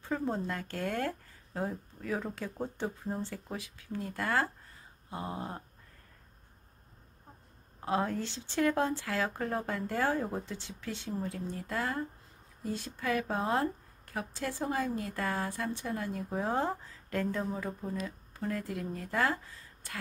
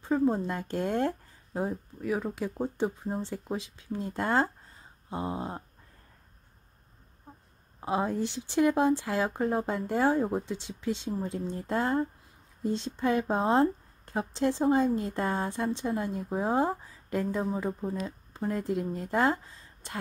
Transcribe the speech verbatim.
풀 못나게 요렇게 꽃도 분홍색 꽃이 핍니다. 어, 어, 이십칠 번 자여클로바인데요. 요것도 지피식물입니다. 이십팔 번 겹채송화입니다. 삼천 원이고요. 랜덤으로 보내, 보내드립니다.